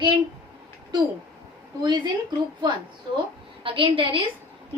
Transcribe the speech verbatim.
again two. two is in group one. So again there is